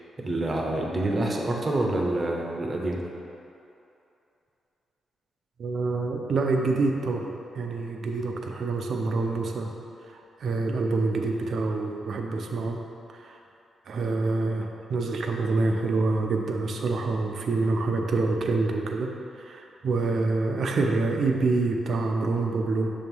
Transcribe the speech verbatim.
ال- الجديد احسن اكتر ولا ال- القديم؟ آه لا، الجديد طبعا، يعني الجديد أكتر حاجة. مثلا مروان موسى، آه الألبوم الجديد بتاعه بحب أسمعه. آه نزل كام أغنية حلوة جدا الصراحة، وفي منهم حاجات طلعوا ترند وكده. وآخر إي بي بتاع مروان بابلو